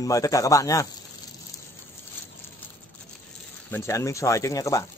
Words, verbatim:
Mời tất cả các bạn nha. Mình sẽ ăn miếng xoài trước nha các bạn.